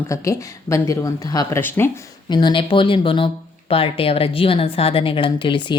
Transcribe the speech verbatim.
ಅಂಕಕ್ಕೆ ಬಂದಿರುವಂತಹ ಪ್ರಶ್ನೆ. ಇನ್ನು ನೆಪೋಲಿಯನ್ ಬೋನೋಪಾರ್ಟೆ ಅವರ ಜೀವನ ಸಾಧನೆಗಳನ್ನು ತಿಳಿಸಿ